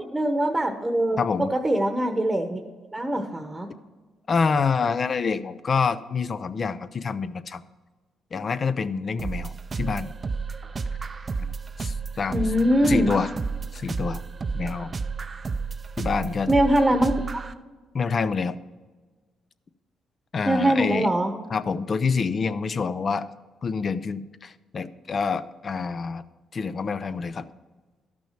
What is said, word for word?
นึงว่าแบบเออครับผมปกติแล้วงานอดิเรกมีบ้างเหรอคะอ่างานอดิเรกผมก็มีสองสามอย่างครับที่ทำเป็นประจำอย่างแรกก็จะเป็นเล่นกับแมวที่บ้านสามอืสี่ตัวมสี่ตัวแมวที่บ้านก็แมวพันธุ์อะไรบ้างแมวไทยหมดเลยครับอ่าแมวไทยไอหมดเลยเหรอครับผมตัวที่สี่นี่ยังไม่ชัวร์เพราะว่าเพิ่งเดือนขึ้นแต่ก็อ่าที่เหลือก็แมวไทยหมดเลยครับ